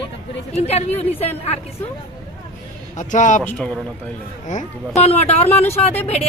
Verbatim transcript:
interview নিছেন আর কিছু আচ্ছা প্রশ্ন করো না তাইলে হ্যাঁ কোন ওয়াটার মানুষ সাথে